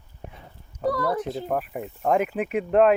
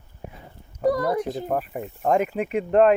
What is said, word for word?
Одна черепашка. Арік, не кидай!